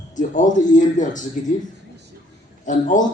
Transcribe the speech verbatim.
to all the E M P executive and all